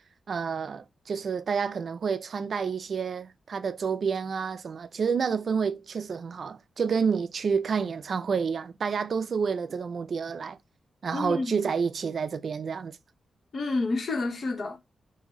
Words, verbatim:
呃，就是大家可能会穿戴一些它的周边啊什么，其实那个氛围确实很好，就跟你去看演唱会一样，大家都是为了这个目的而来，然后聚嗯在一起在这边这样子。嗯，是的，是的。